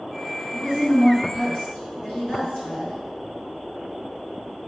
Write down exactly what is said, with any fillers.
Because in one post that he does, right?